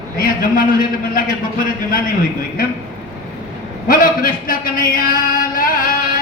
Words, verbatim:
અહીંયા જમવાનું છે એટલે મને લાગે બપોરે જમા નહીં હોય કોઈ. કેમ? બોલો કૃષ્ણ કનૈયા.